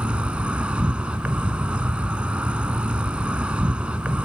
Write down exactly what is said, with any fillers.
(no speech)